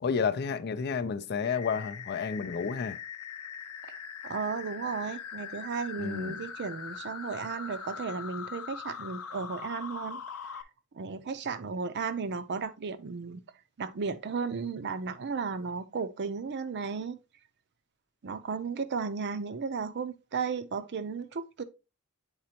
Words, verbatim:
Ủa vậy là thứ hai, ngày thứ hai mình sẽ qua Hội An mình ngủ ha. Ờ đúng rồi, ngày thứ hai thì mình Ừ. di chuyển sang Hội An rồi, có thể là mình thuê khách sạn mình ở Hội An luôn. Đấy, khách sạn ở Hội An thì nó có đặc điểm đặc biệt hơn Đà Nẵng là nó cổ kính hơn này, nó có những cái tòa nhà, những cái tòa homestay có kiến trúc tự